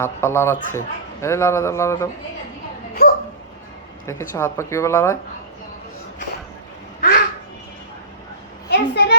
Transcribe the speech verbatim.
হাত পা লড়াচ্ছে, এই লড়া দাও লড়া দাও। দেখেছো হাত পা কিভাবে লড়ায়?